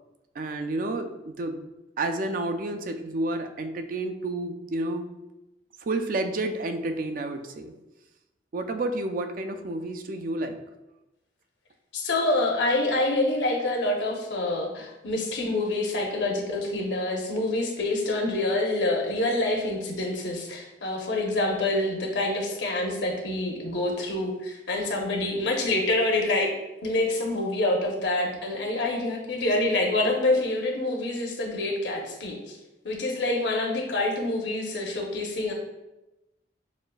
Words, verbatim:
And you know, the as an audience, you are entertained to, you know, full-fledged entertained, I would say. What about you? What kind of movies do you like? So uh, I I really like a lot of uh, mystery movies, psychological thrillers, movies based on real uh, real life incidences. Uh, for example, the kind of scams that we go through, and somebody much later on in life makes some movie out of that. And I, I really really like, one of my favorite movies is The Great Gatsby, which is like one of the cult movies uh, showcasing